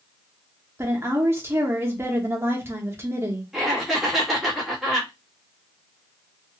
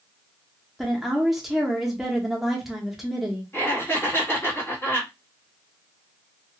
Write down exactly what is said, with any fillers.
But an hour's terror is better than a lifetime of timidity.